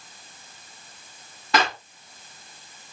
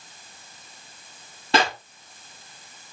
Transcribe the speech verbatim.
(no speech)